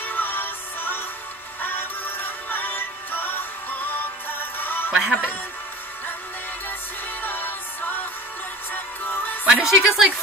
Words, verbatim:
What happened? Why does she just like